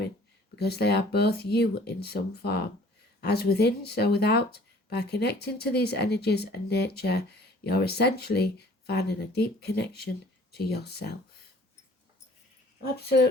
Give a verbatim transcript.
because they are both you in some form. As within, so without. By connecting to these energies and nature, you're essentially finding a deep connection to yourself. Absolutely.